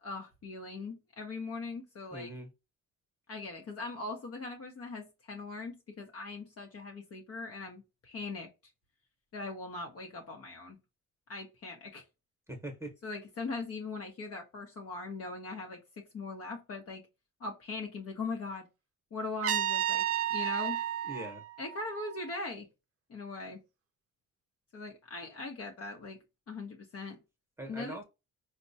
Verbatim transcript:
uh feeling every morning. So like mm-hmm. I get it, because I'm also the kind of person that has ten alarms because I am such a heavy sleeper and I'm panicked that I will not wake up on my own. I panic. So like sometimes even when I hear that first alarm, knowing I have like six more left, but like I'll panic and be like, oh my god, what alarm is this? Like, you know? Yeah. And it kind of ruins your day in a way. So like I I get that like a hundred percent. And, and also,